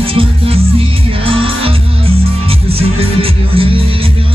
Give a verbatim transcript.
fantasías que siempre yo era.